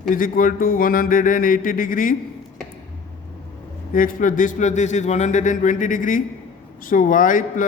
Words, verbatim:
is equal to one hundred eighty degree. X plus this plus this is one hundred twenty degree. So y plus